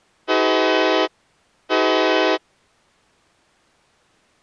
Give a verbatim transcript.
(no speech)